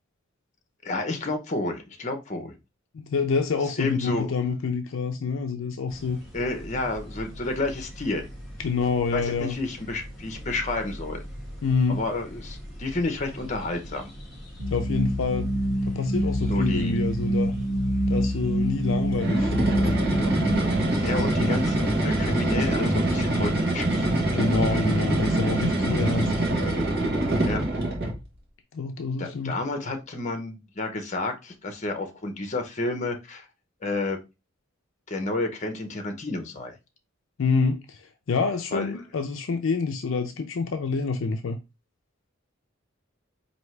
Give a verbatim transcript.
Ja, ich glaube wohl. Ich glaube wohl. Der, der ist ja auch Ist so wie eben Notre so, Dame mit König Gras, ne? Also der ist auch so. äh, ja, so, so der gleiche Stil. Genau, Ich ja, weiß jetzt nicht, ja. wie ich ihn besch wie ich beschreiben soll. Mhm. Aber äh, es, die finde ich recht unterhaltsam. Ja, auf jeden Fall. Da passiert auch so So viel irgendwie. die, Also da, da ist so nie langweilig. ja, und die ganzen äh, Kriminellen alle so ein bisschen tollpatschig. Genau, genau. Das ist ja auch nicht so ernst. Ja, Doch, das ist da, schon. damals hatte man ja gesagt, dass er aufgrund dieser Filme äh, der neue Quentin Tarantino sei. Mhm. Ja, ist schon, Weil also ist schon ähnlich so. Da, es gibt schon Parallelen auf jeden Fall.